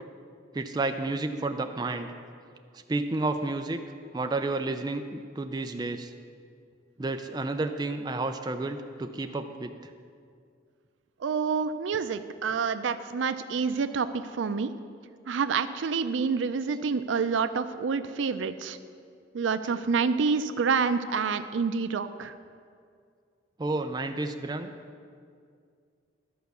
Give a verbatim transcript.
It's like music for the mind. Speaking of music, what are you listening to these days? That's another thing I have struggled to keep up with. Oh, music. Uh, that's much easier topic for me. I have actually been revisiting a lot of old favorites. Lots of nineties grunge and indie rock. Oh, nineties grunge.